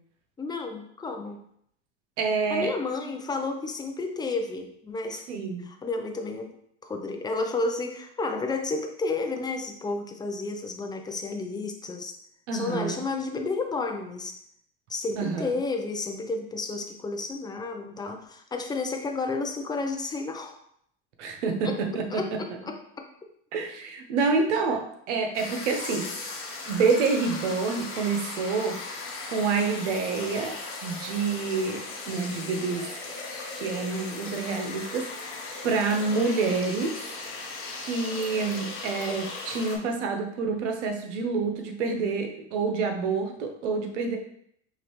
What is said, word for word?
Não, como? A minha É, mãe falou que sempre teve, mas sim. a minha mãe também é podre. Ela falou assim: ah, na verdade sempre teve, né? Esse povo que fazia essas bonecas realistas. Só não era Aham, chamado de bebê reborn, mas sempre aham. teve, sempre teve pessoas que colecionavam e tal. A diferença é que agora elas têm coragem de sair na rua. Não, então, é, é porque assim, Bebê Reborn começou com a ideia de, né, de bebês que eram ultra-realistas para mulheres que é, tinham passado por um processo de luto, de perder, ou de aborto, ou de perder.